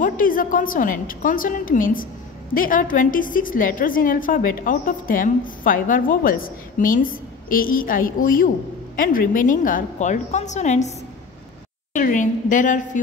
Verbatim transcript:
What is a consonant? Consonant means there are twenty-six letters in alphabet. Out of them, five are vowels, means A, E, I, O, U, and remaining are called consonants. Children, there are few